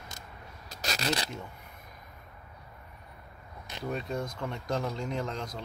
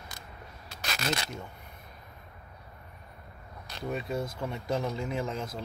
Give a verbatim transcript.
nítido. Tuve que desconectar la línea de la gasolina.